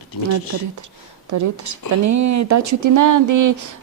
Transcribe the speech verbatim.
Taretra. Taretra. Tani dachutina di